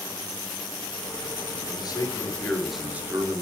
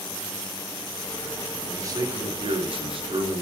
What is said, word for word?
For the sake of appearances, Irwin